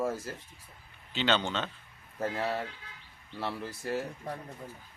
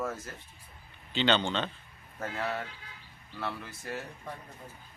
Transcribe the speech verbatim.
হয়েছে। কি নাম ওনার? তার নাম রয়েছে